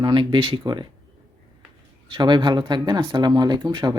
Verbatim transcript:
অনেক বেশি করে। সবাই ভালো থাকবেন। আসসালামু আলাইকুম সবাই।